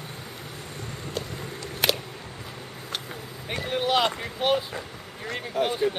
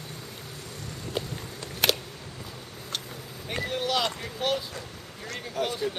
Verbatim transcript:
Take a little off. You're closer. You're even closer now.